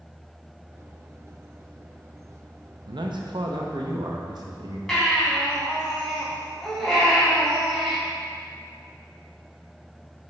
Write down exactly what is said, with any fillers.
Nice clawed upper you are, isn't he?